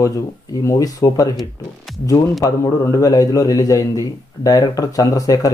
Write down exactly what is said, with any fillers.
రోజు ఈ movie super hit. June పదమూడు రెండు వేల ఐదులో రిలీజ్ అయింది. డైరెక్టర్ చంద్రశేఖర్